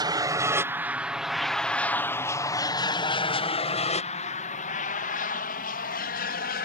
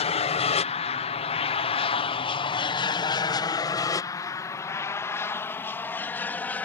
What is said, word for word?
(no speech)